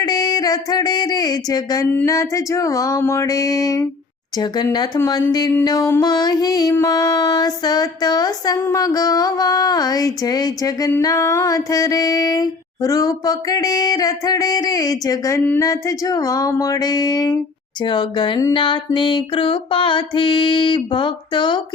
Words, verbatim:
રથડે રે જગન્નાથ જોવા મળે। જગન્નાથ મંદિરનો મહિમા સતસંગમાં ગવાય, જય જગન્નાથ રે। રૂપકડે રથડે રે જગન્નાથ જોવા મળે। જગન્નાથની કૃપાથી ભક્તો